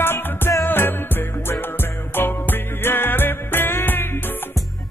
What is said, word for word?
got to tell them they will never be any peace.